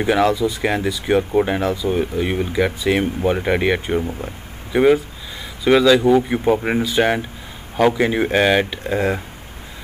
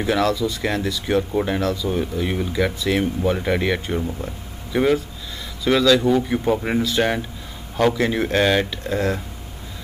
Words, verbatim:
You can also scan this Q R code and also uh, you will get same wallet I D at your mobile. Okay viewers, so viewers, I hope you properly understand how can you add uh,